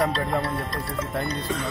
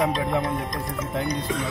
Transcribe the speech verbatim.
పెడదామని చెప్పేసి టైం తీసుకున్నారు.